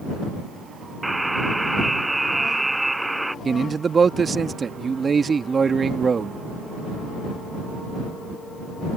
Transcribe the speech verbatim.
Get into the boat this instant, you lazy, loitering rogue.